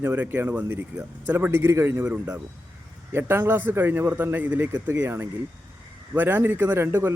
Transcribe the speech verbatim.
കഴിഞ്ഞവരൊക്കെയാണ് വന്നിരിക്കുക. ചിലപ്പോൾ ഡിഗ്രി കഴിഞ്ഞവരുണ്ടാകും. എട്ടാം ക്ലാസ് കഴിഞ്ഞവർ തന്നെ ഇതിലേക്ക് എത്തുകയാണെങ്കിൽ വരാനിരിക്കുന്ന രണ്ട് കൊല്ലം